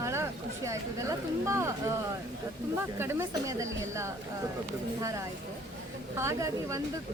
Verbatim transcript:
ಭಾಳ ಖುಷಿ ಆಯಿತು. ಇದೆಲ್ಲ ತುಂಬ ತುಂಬ ಕಡಿಮೆ ಸಮಯದಲ್ಲಿ ಎಲ್ಲ ನಿರ್ಧಾರ ಆಯಿತು. ಹಾಗಾಗಿ ಒಂದು